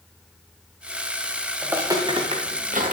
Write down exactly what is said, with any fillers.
(no speech)